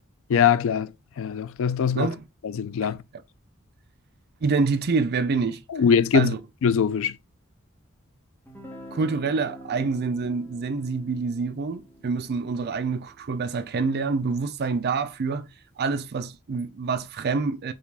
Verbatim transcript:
Ja, klar. Ja, doch, das, das macht Ne? Sinn, klar. Ja. Identität, wer bin ich? Uh, jetzt geht's Also, philosophisch. kulturelle Eigensensibilisierung. Wir müssen unsere eigene Kultur besser kennenlernen. Bewusstsein dafür, alles, was, was fremd